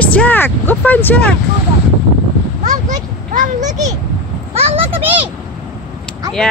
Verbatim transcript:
Jack, go find Jack. Mom, look, Mom, look it. Mom, look at me. Yeah.